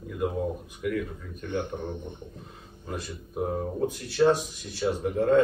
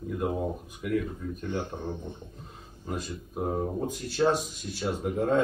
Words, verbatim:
не давал, скорее как вентилятор работал. Значит, вот сейчас, сейчас догорает.